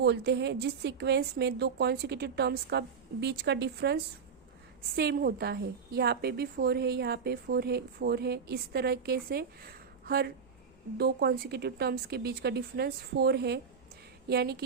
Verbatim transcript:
बोलते हैं जिस सीक्वेंस में दो कॉन्सिक्यूटिव टर्म्स का बीच का डिफरेंस सेम होता है। यहाँ पे भी फोर है, यहाँ पे फोर है, फोर है, इस तरीके से हर दो कॉन्सिक्यूटिव टर्म्स के बीच का डिफरेंस फोर है, यानी कि